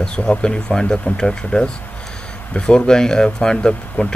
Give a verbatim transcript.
So how can you find the contract address? Before going uh, find the contract